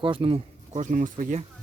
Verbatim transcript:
Кожному, кожному своє.